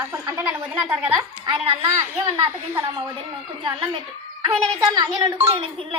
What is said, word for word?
అంటే నన్ను వదిన అంటారు కదా, ఆయన అన్న ఏమన్నా అత్త తింటానమ్మా వదిన కొంచెం అన్నం పెట్టు ఆయన విచారణ నేను వండుకునేది నేను తినలేదు.